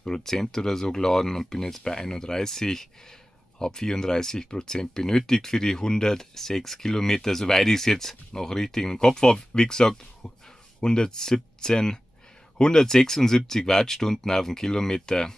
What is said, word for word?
Prozent oder so geladen und bin jetzt bei einunddreißig, habe vierunddreißig Prozent benötigt für die hundertsechs Kilometer, soweit ich es jetzt noch richtig im Kopf habe. Wie gesagt, hundertsiebzehn, hundertsechsundsiebzig Wattstunden auf den Kilometer.